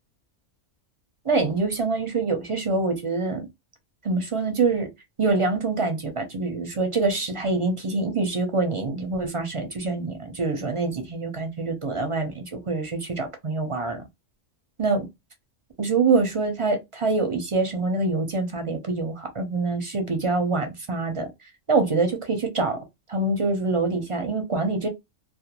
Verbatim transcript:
那你就相当于说，有些时候我觉得怎么说呢，就是有两种感觉吧。就比如说这个事他已经提前预知过你，你会发生，就像你啊，就是说那几天就干脆就躲在外面去，或者是去找朋友玩儿了。那如果说他他有一些什么那个邮件发的也不友好，然后呢是比较晚发的，那我觉得就可以去找他们，就是楼底下，因为管理这